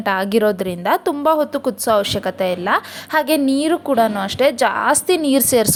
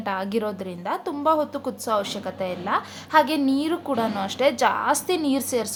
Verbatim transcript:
ಆಗಿರೋದ್ರಿಂದ ತುಂಬ ಹೊತ್ತು ಕುದಿಸೋ ಅವಶ್ಯಕತೆ ಇಲ್ಲ. ಹಾಗೆ ನೀರು ಕೂಡ ಅಷ್ಟೇ ಜಾಸ್ತಿ ನೀರು ಸೇರಿಸ್